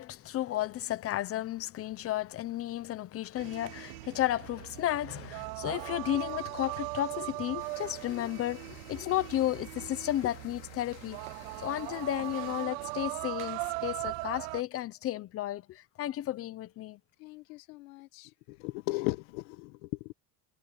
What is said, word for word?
through all the sarcasm, screenshots, and memes, and occasional H R approved snacks. So, if you're dealing with corporate toxicity, just remember it's not you, it's the system that needs therapy. So, until then, you know, let's stay sane, stay sarcastic, and stay employed. Thank you for being with me. Thank you so much.